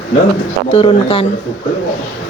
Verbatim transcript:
turunkan.